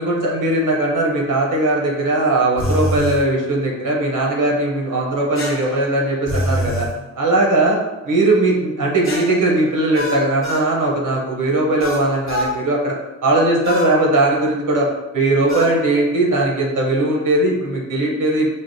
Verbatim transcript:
కూడా చ మీరిందాకన్నారు మీ తాతయ్య గారి దగ్గర ఆ రూ. వంద రూపాయల విషయం దగ్గర మీ నాన్నగారిని మీ రూ. వంద రూపాయలు మీరు ఇవ్వలేదని చెప్పేసి అన్నారు కదా! అలాగా మీరు మీ అంటే మీ దగ్గర మీ పిల్లలు ఇట్లాగా "అన్నా నాకు నాకు రూ. వెయ్యి రూపాయలు ఇవ్వనంగానే" మీరు అక్కడ ఆలోచిస్తారా? లేకపోతే దాని గురించి కూడా రూ. వెయ్యి రూపాయలు అంటే ఏంటి? దానికి ఇంత విలువ ఉండేది. ఇప్పుడు మీకు తెలియట్లేదు.